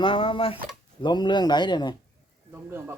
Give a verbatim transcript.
มามามาล้มเรื่องไหนเดี๋ยวนี้ล้มเรื่องบัก